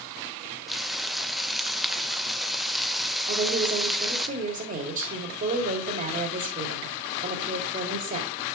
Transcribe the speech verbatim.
Although he was only twenty-two years of age, he had fully weighed the matter of his freedom, and appeared firmly set.